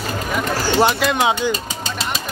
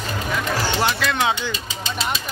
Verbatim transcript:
वाकई में